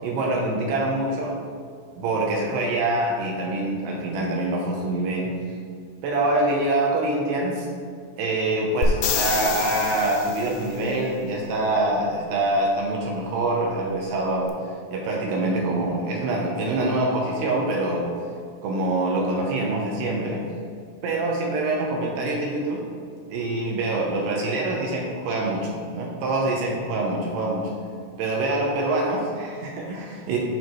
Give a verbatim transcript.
Y bueno, lo criticaron mucho porque se fue allá y también al final también bajó su nivel. Pero ahora que llega a Corinthians, eh, pues ha, ha subido su nivel, ya está, está, está mucho mejor, ha regresado ya prácticamente como, es una, en una nueva posición, pero como lo conocíamos de siempre. Pero siempre veo los comentarios de YouTube y veo, los brasileños dicen juega mucho, ¿no? Todos dicen juega mucho, juega mucho. Pero veo a los peruanos y